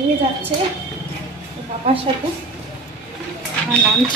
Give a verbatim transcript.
নিয়ে যাচ্ছে পাপার সাথে আমার নাম